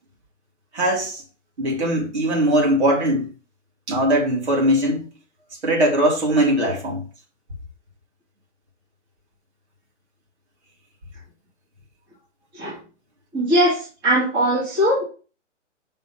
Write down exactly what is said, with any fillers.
has become even more important now that information spread across so many platforms. Yes, and also